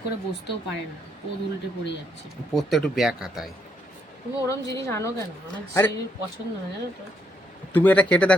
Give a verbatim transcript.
করে বসতেও পারে না, পদ উল্টে পড়ে যাচ্ছে। পদটা একটু ব্যাকা তাই। তুমি ওরকম জিনিস আনো কেন? আমার পছন্দ না, জানো তো। তুমি এটা কেটে